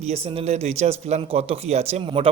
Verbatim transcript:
BSNL এর recharge plan কত কি আছে মোটামুটি